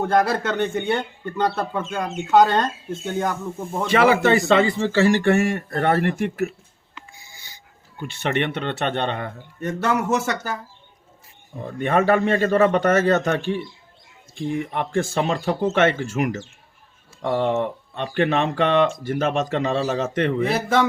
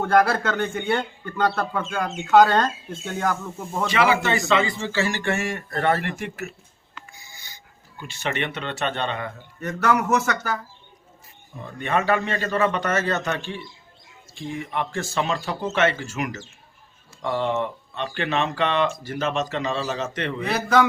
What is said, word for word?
उजागर करने के लिए इतना तत्परता दिखा रहे हैं, इसके लिए आप लोग को बहुत क्या लगता है इस साजिश में कहीं न कहीं राजनीतिक कुछ षड्यंत्र रचा जा रहा है? एकदम हो सकता है। निहाल डालमिया के द्वारा बताया गया था कि कि आपके समर्थकों का एक झुंड आपके नाम का जिंदाबाद का नारा लगाते हुए एकदम